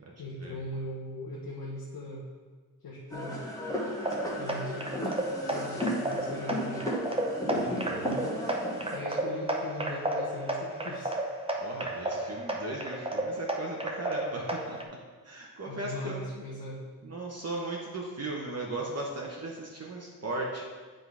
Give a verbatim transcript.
Sei. Então eu, eu tenho uma lista que acho que tem mais ou menos uns quinze jogos já. Aí eu escolhi um filme dentro dessa lista que foi isso. Porra, dois filmes, dois grandes filmes é coisa pra caramba. Confesso que eu Vários filmes, é. não sou muito do filme, mas gosto bastante de assistir um esporte.